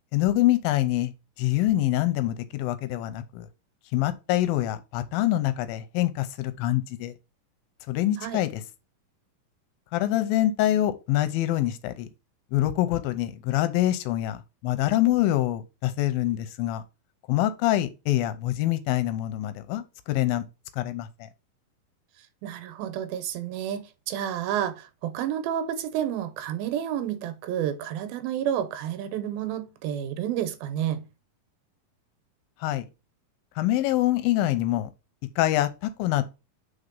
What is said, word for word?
絵の具みたいに自由に何でもできるわけではなく、決まった色やパターンの中で変化する感じで、それにはい。近いです。体全体を同じ色にしたり、鱗ごとにグラデーションやまだら模様を出せるんですが、細かい絵や文字みたいなものまでは作れな、作れません。なるほどですね。じゃあ、他の動物でもカメレオンみたく体の色を変えられるものっているんですかね？はい。カメレオン以外にも、イカやタコな